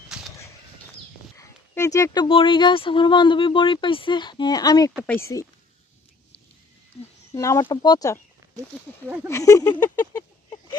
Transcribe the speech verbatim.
এই যে একটা বড়ি গাছ, আমার বান্ধবী বড়ি পাইছে, হ্যাঁ আমি একটা পাইছি না, আমারটা পচা।